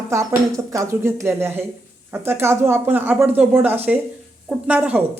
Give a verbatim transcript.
आता आपण याच्यात काजू घेतलेले आहे. आता काजू आपण आबडधोबड असे कुटणार आहोत.